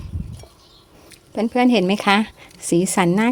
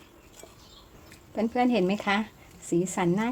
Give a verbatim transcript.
เพื่อนๆเห็นไหมคะสีสันน่า